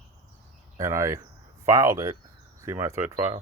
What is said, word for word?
and I filed it. See my thread file?